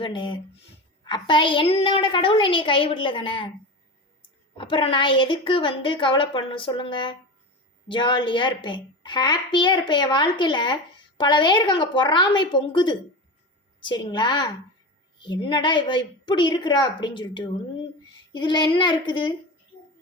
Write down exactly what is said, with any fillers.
அப்போ என்னோட கடவுள் என்னை கைவிடல தானே, அப்புறம் நான் எதுக்கு வந்து கவலைப்படணும் சொல்லுங்கள்? ஜாலியாக இருப்பேன், ஹாப்பியாக இருப்பேன். என் வாழ்க்கையில் பல பேருக்கு அங்கே பொறாமை பொங்குது சரிங்களா. என்னடா இவ இப்படி இருக்கிறா அப்படின்னு சொல்லிட்டு, இதில் என்ன இருக்குது?